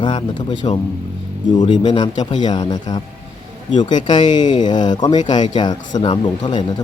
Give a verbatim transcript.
ภาพนะท่านผู้ชมอยู่ริมแม่น้ำเจ้าพระยานะครับอยู่ใกล้ๆก็ไม่ไกลจากสนามหลวงเท่าไหร่นะ